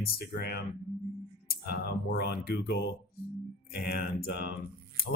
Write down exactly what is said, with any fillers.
Instagram. Um, we're on Google, and um,